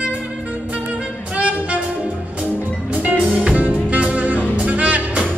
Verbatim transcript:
(no speech)